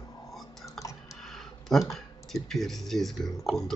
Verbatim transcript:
Вот так. Так, теперь здесь Ctrl